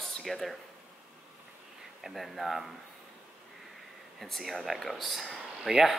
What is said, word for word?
together, and then um, and see how that goes. But yeah,